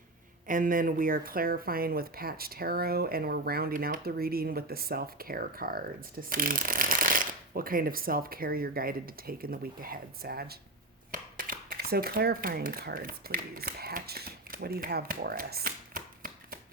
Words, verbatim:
And then we are clarifying with Patch Tarot, and we're rounding out the reading with the self-care cards to see what kind of self-care you're guided to take in the week ahead, Sag. So clarifying cards, please. Patch, what do you have for us?